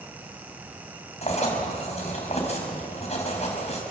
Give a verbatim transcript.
(no speech)